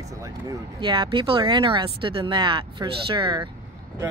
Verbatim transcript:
Makes it like new again. Yeah, people so, are interested in that for yeah, sure. Yeah.